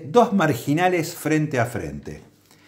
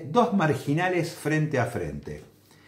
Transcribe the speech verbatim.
dos marginales frente a frente.